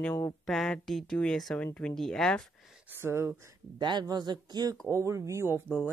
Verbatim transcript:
Notepad T two A seven twenty F. So that was a quick overview of the